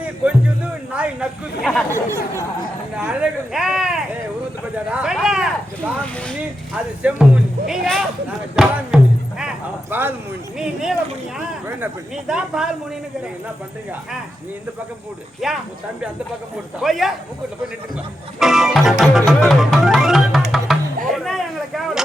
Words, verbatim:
கொஞ்சம் நாய் நக்குது அழகு உருவத்தை பத்தியாடா முனி அது செம்முனி நாங்க ஜலாமுனி பால் முனி நீ நீல முனியா நீ தான் பால் முனின்னு என்ன பண்றீங்க நீ இந்த பக்கம் போடு தம்பி அந்த பக்கம் போட்டு போய் மூக்குல போய் நின்றுப்பா என்ன எங்களை